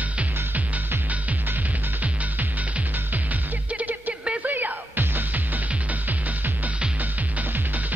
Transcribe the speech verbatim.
(no speech)